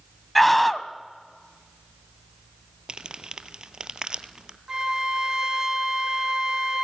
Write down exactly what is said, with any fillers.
(no speech)